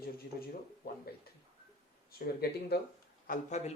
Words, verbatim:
zero zero zero one by three. So you are getting the alpha value